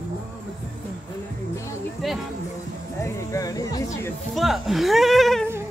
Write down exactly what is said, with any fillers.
Hey, girl, this shit is fuck.